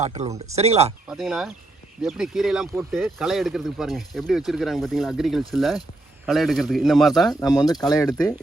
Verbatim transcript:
ஆற்றல் உண்டு. சரிங்களா? பார்த்தீங்கன்னா இது எப்படி கீரையெல்லாம் போட்டு களை எடுக்கிறதுக்கு பாருங்கள் எப்படி வச்சுருக்குறாங்க பார்த்தீங்களா. அக்ரிகல்ச்சரில் களை எடுக்கிறதுக்கு இந்த மாதிரி தான் நம்ம வந்து களை எடுத்து